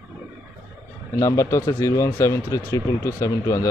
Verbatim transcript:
নাম্বারটা হচ্ছে zero one seven three triple two seven two one.